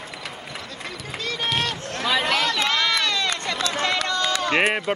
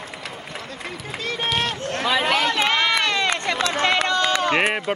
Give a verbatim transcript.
Molt bé, Joan. Ese portero. Bien,